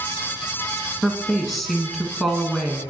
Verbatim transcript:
Her face seemed to fall away.